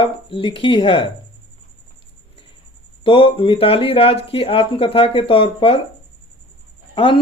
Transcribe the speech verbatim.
लिखी है। तो मिताली राज की आत्मकथा के तौर पर